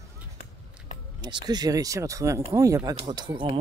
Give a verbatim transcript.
Est-ce que je vais réussir à trouver un coin où il n'y a pas trop grand monde?